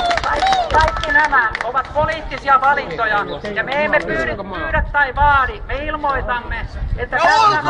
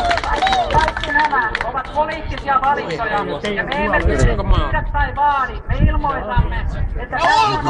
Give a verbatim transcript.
Kaikki nämä ovat poliittisia valintoja ja me emme pyydä tai vaadi. Me ilmoitamme, että